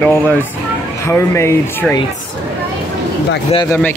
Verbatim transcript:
All those homemade treats. Back there they're making